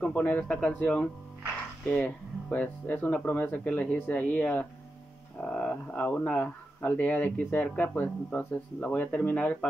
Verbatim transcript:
componer esta canción, que pues es una promesa que les hice ahí a, a, a una aldea de aquí cerca. Pues entonces la voy a terminar.